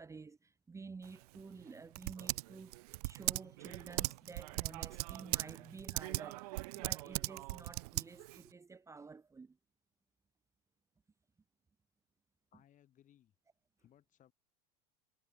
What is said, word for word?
race. We need to uh, we need to show children that honesty might be harder, but it is not foolish. It is a powerful. I agree, but